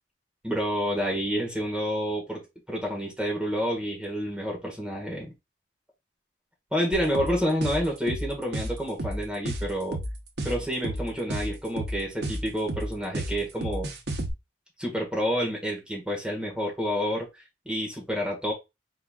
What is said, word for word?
Bro, de ahí el segundo por- protagonista de Brulog y es el mejor personaje. No, mentira, el mejor personaje no es, lo estoy diciendo bromeando como fan de Nagi, pero, pero sí, me gusta mucho Nagi. Es como que ese típico personaje que es como super pro, el, el quien puede ser el mejor jugador y superar a todo.